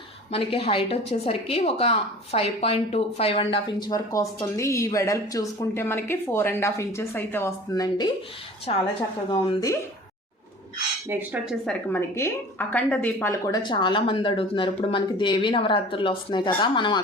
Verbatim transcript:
మనకి హైట్ వచ్చేసరికి ఒక five point two five and half inch వరకు వస్తుంది. ఈ వెడల్పు చూసుకుంటే మనకి ఫోర్ అండ్ హాఫ్ ఇంచెస్ అయితే వస్తుందండి. చాలా చక్కగా ఉంది. నెక్స్ట్ వచ్చేసరికి మనకి అఖండ దీపాలు కూడా చాలా మంది అడుగుతున్నారు. ఇప్పుడు మనకి దేవీ నవరాత్రులు వస్తున్నాయి కదా, మనం